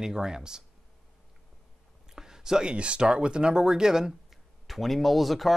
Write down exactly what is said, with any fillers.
grams. So again, you start with the number we're given, twenty moles of carbon.